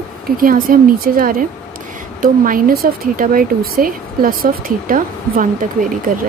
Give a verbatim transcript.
क्योंकि यहाँ से हम नीचे जा रहे हैं, तो minus of theta by two से प्लस ऑफ थीटा वन तक वेरी कर रहा है।